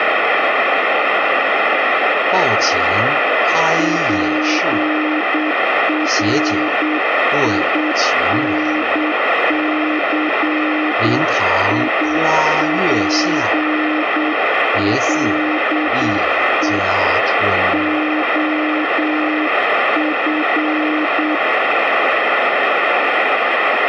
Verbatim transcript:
报前开野市，携酒对穷人。灵堂花月下，别似一家春。